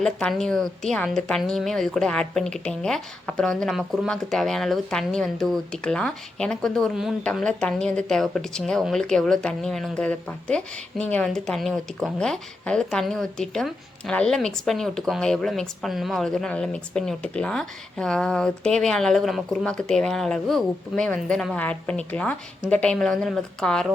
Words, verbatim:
நல்லா தண்ணி ஊற்றி அந்த தண்ணியுமே இது கூட ஆட் பண்ணிக்கிட்டேங்க. அப்புறம் வந்து நம்ம குருமாக்கு தேவையான அளவு தண்ணி வந்து ஊற்றிக்கலாம். எனக்கு வந்து ஒரு மூணு டம்ளர் தண்ணி வந்து தேவைப்பட்டுச்சுங்க. உங்களுக்கு எவ்வளோ தண்ணி வேணுங்கிறத பார்த்து நீங்கள் வந்து தண்ணி ஊற்றிக்கோங்க. நல்லா தண்ணி ஊற்றிட்டு நல்லா மிக்ஸ் பண்ணி விட்டுக்கோங்க. எவ்வளோ மிக்ஸ் பண்ணணுமோ அவ்வளோ தூரம் நல்லா மிக்ஸ் பண்ணி விட்டுக்கலாம். தேவையான அளவு நம்ம குருமாக்கு தேவையான அளவு உப்புமே வந்து நம்ம ஆட் பண்ணிக்கலாம். இந்த டைமில் வந்து நம்மளுக்கு காரம்